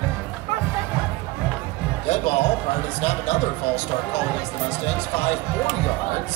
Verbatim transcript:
Dead ball prior to the snap, another false start call against the Mustangs, five more yards.